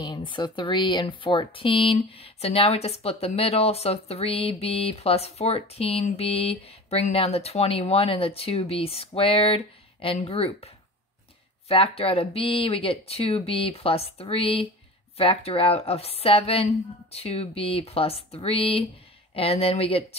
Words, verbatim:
So three and fourteen. So now we have to split the middle. So three b plus fourteen b. Bring down the twenty-one and the two b squared and group. Factor out of b, we get two b plus three. Factor out of seven, two b plus three. And then we get